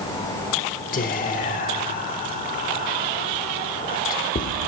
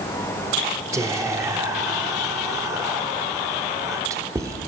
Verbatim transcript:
Dad.